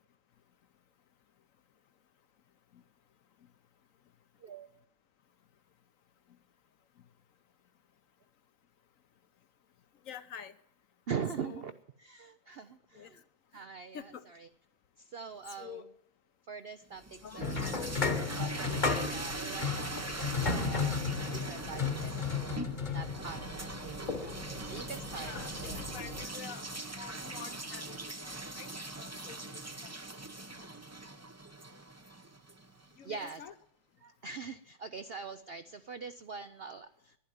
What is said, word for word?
Yeah, hi. So, yeah. Hi, uh, sorry. So, um, So, for this topic, so what happened? Uh, we want to um, disadvantages to not having a stable job. So you can start, yeah, Jane. started uh, on not having a job, right? Uh, so, you gonna Yes. start? Okay, so I will start. So for this one, well,